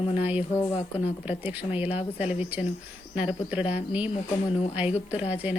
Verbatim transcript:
నా యెహోవాకు నాకు ప్రత్యక్షమై ఇలాగు సెలవిచ్చెను, నరపుత్రుడా, నీ ముఖమును ఐగుప్తు రాజైన